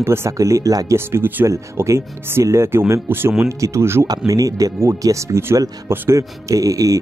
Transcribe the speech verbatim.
prend ça que la guerre spirituelle, OK? C'est l'heure que vous même ou ce monde qui toujours a mené des gros guerres spirituelles parce que et, et, et